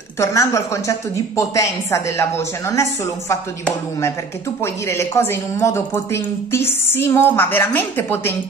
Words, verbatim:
tornando al concetto di potenza della voce, non è solo un fatto di volume, perché tu puoi dire le cose in un modo potentissimo, ma veramente potentissimo,